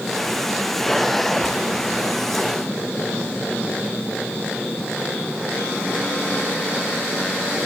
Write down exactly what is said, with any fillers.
(no speech)